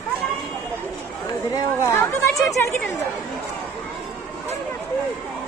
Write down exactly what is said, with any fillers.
होगा।